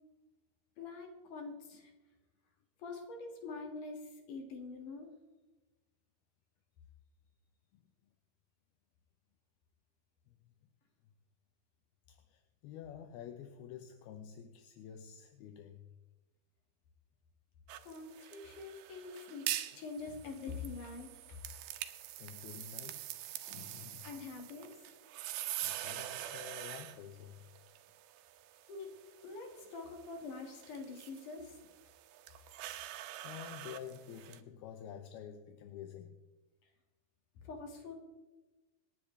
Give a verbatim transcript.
Like con- fast food is mindless eating, you know. Yeah, healthy food is conscious eating. Conscious eating changes everything, right? Including health. And happiness. Okay, so life also. Let's talk about lifestyle diseases. Uh, they are increasing because lifestyle is become easy. Fast food